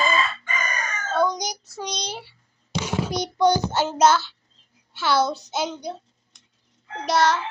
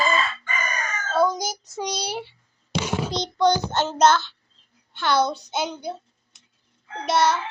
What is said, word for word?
only three people in the house, and the